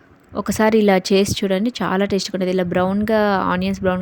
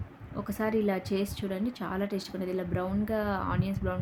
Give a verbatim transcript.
ఒకసారి ఇలా చేసి చూడండి, చాలా టేస్ట్గా ఉంటుంది. ఇలా బ్రౌన్గా ఆనియన్స్ బ్రౌన్